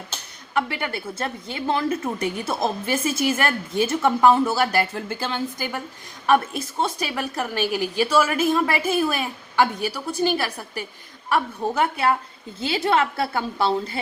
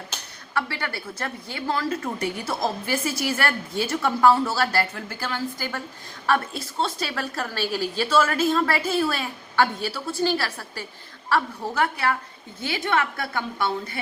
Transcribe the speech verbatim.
अब बेटा देखो, जब ये बॉन्ड टूटेगी तो ऑब्वियस ही चीज़ है, ये जो कंपाउंड होगा दैट विल बिकम अनस्टेबल। अब इसको स्टेबल करने के लिए, ये तो ऑलरेडी यहाँ बैठे ही हुए हैं, अब ये तो कुछ नहीं कर सकते। अब होगा क्या, ये जो आपका कंपाउंड है